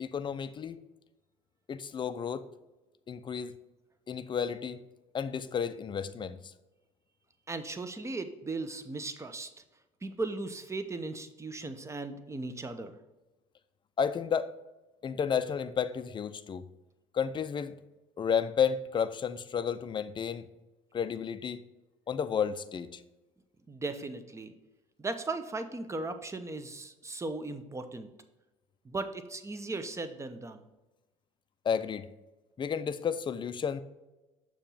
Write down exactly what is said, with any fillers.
Economically, its slow growth, increase inequality, and discourage investments. And socially, it builds mistrust. People lose faith in institutions and in each other. I think the international impact is huge too. Countries with rampant corruption struggle to maintain credibility on the world stage. Definitely. That's why fighting corruption is so important. But it's easier said than done. Agreed. We can discuss solutions